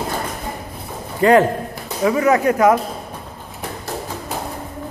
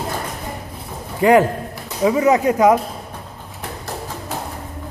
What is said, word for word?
Gel. Öbür raketi al.